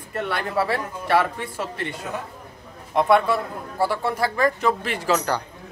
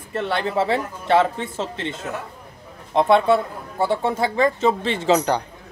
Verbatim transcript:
আজকে লাইভে পাবেন চার পিস ছত্রিশশো। অফার কতক্ষণ থাকবে? চব্বিশ ঘন্টা।